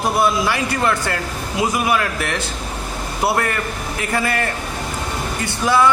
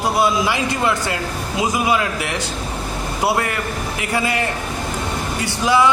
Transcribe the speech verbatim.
অথবা ninety percent মুসলমানের দেশ, তবে এখানে ইসলাম